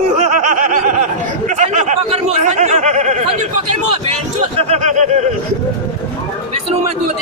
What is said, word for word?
Sanju pakar mo, Sanju. Sanju pakar mo, bencut. Besok rumah tu